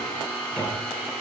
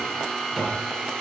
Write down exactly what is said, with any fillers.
(no speech)